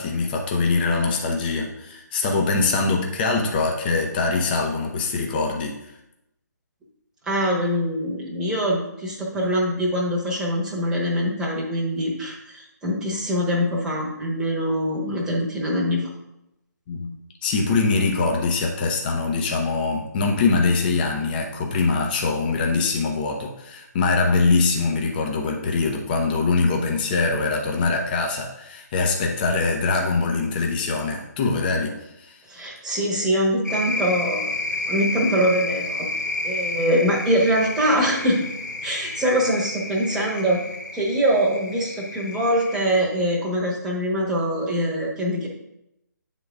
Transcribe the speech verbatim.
Mi ha fatto venire la nostalgia. Stavo pensando più che altro a che età risalgono questi ricordi. Ah, mm, io ti sto parlando di quando facevo insomma le elementari, quindi pff, tantissimo tempo fa, almeno una trentina d'anni fa. Sì, pure i miei ricordi si attestano, diciamo, non prima dei sei anni, ecco, prima c'ho un grandissimo vuoto, ma era bellissimo, mi ricordo quel periodo, quando l'unico pensiero era tornare a casa e aspettare Dragon Ball in televisione. Tu lo vedevi? Sì, sì, ogni tanto, ogni tanto lo vedevo. Eh, ma in realtà, sai cosa sto pensando? Che io ho visto più volte eh, come cartone animato eh, Candy Candy.